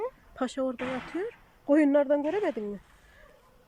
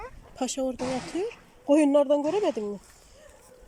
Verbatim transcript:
Paşa orada yatıyor. Koyunlardan göremedin mi?